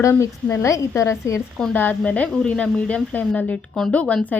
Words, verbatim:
ಕೂಡ ಮಿಕ್ಸ್ನೆಲ್ಲ ಈ ಥರ ಸೇರಿಸ್ಕೊಂಡಾದಮೇಲೆ ಉರಿನ ಮೀಡಿಯಮ್ ಫ್ಲೇಮ್ನಲ್ಲಿ ಇಟ್ಕೊಂಡು ಒಂದು ಸೈಡ್